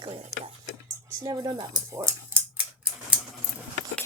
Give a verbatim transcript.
going like that. Just never done that before.